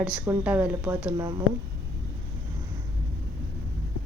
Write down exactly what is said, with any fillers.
నడుచుకుంటూ వెళ్ళిపోతున్నాము.